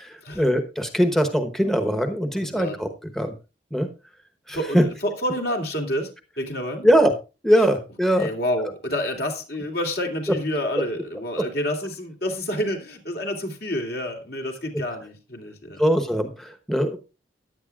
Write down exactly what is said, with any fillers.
Äh, das Kind saß noch im Kinderwagen und sie ist Ja. einkaufen gegangen, ne? Vor und vor vor dem Laden stand das, der Kinderwagen? Ja, ja, Okay, ja. wow. Da äh, das übersteigt natürlich wieder alle. Wow, okay, das ist 'n das ist eine das ist einer zu viel, ja. Ne, das geht gar nicht, finde ich, ja. Grausam, ne?